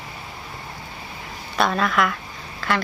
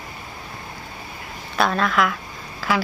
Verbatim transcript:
ต่อนะคะ